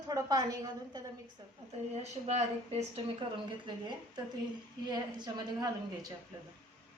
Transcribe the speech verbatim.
थोडं पाणी घालून त्याला मिक्सर. आता ही अशी बारीक पेस्ट मी करून घेतलेली आहे, तर ती ह्याच्यामध्ये घालून घ्यायची आपल्याला.